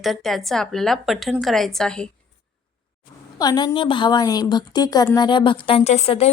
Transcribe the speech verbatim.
तर त्याचं आपल्याला पठण करायचं आहे. अनन्य भावाने भक्ती करणाऱ्या भक्तांच्या सदैव